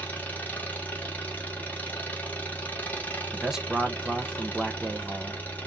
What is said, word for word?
Best broadcloth from Blackwell Hall.